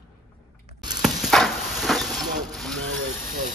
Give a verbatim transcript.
No, no, it's close.